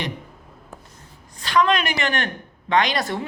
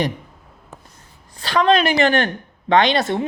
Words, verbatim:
삼을 넣으면은 마이너스 음